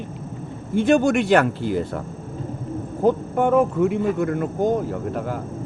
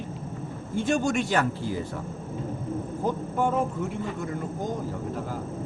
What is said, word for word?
잊어버리지 않기 위해서 곧바로 그림을 그려놓고 여기다가